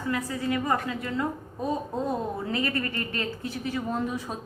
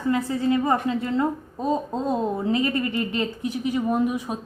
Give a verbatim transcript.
Message নেব আপনার জন্য। ও ও নেগেটিভিটি ডেথ, কিছু কিছু বন্ধু সত্যি